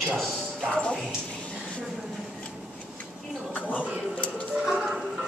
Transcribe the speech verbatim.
Just stop painting.